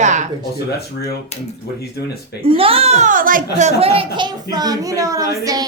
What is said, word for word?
Yeah. Oh, so that's real, and what he's doing is fake? No, like the where it came from, you know what I'm saying?